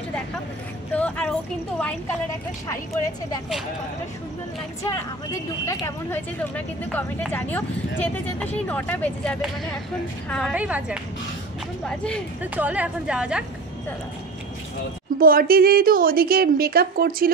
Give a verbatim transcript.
দেখাও তো। আর ও কিন্তু ওয়াইন কালার একটা শাড়ি পরেছে, দেখো কতটা সুন্দর লাগছে। আর আমাদের লুকটা কেমন হয়েছে তোমরা কিন্তু কমেন্টে জানিও। যেতে যেতে সেই নটা বেজে যাবে, মানে এখন নটাই বাজে এখন বাজে তো চলো এখন যাওয়া যাক। চলো বটি যেহেতু ওদিকে মেকআপ করছিল